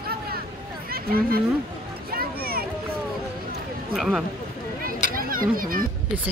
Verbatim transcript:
Mhm. Mhm.